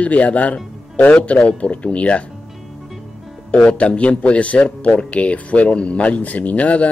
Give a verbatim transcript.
vuelve a dar otra oportunidad. O también puede ser porque fueron mal inseminadas,